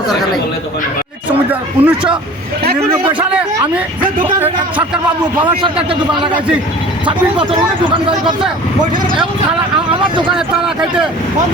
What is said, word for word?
উনিশশো নিরানব্বই সালে আমি সরকার বাবু বাবার সরকারকে দোকান লাগাইছি, ছাব্বিশ বছর উনি দোকান করছে, আমার দোকানে তালা খাইতে